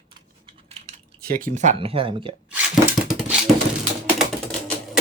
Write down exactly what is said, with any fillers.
เชียร์คิมสันไม่ใช่อะไรเมื่อกี้